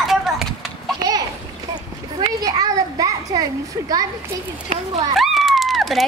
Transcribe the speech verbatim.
Here, before you get out of the bathtub, you forgot to take your tongue out.